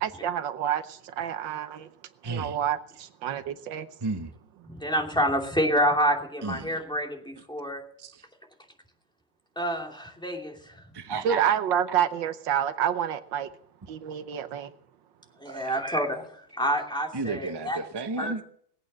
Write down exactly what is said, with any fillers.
I still haven't watched. I um, I'm gonna watch one of these days. Mm. Then I'm trying to figure out how I can get my hair braided before uh Vegas. Dude, I love that hairstyle. Like, I want it like immediately. Yeah, I told her. I I you said looking at the fan?